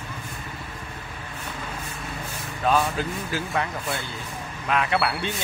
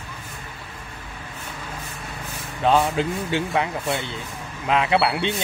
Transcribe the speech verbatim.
Đó, đứng đứng bán cà phê vậy mà các bạn biết nha.